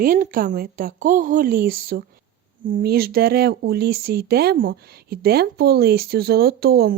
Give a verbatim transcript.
Шинками такого лісу. Між дерев у лісі йдемо, йдем по листю золотому.